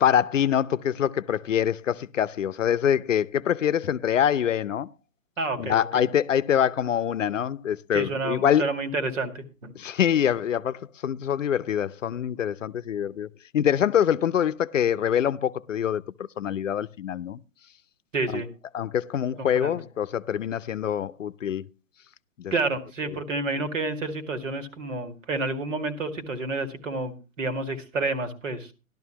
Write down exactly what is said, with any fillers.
para ti, ¿no? ¿Tú qué es lo que prefieres? Casi, casi. O sea, desde que, ¿qué prefieres entre A y B, no? Ah, ok. Ah, ahí, te, ahí te va como una, ¿no? Este, sí, suena, igual, suena muy interesante. Sí, y, y aparte son, son divertidas, son interesantes y divertidas. Interesante desde el punto de vista que revela un poco, te digo, de tu personalidad al final, ¿no? Sí, sí. Aunque, aunque es como un juego, o sea, termina siendo útil. Claro, sí, porque me imagino que deben ser situaciones como, en algún momento situaciones así como, digamos, extremas, pues.